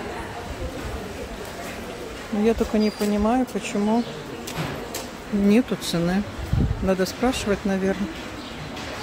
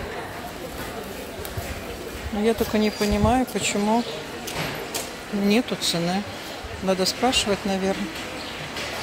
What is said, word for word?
Но я только не понимаю, почему нету цены. Надо спрашивать, наверное.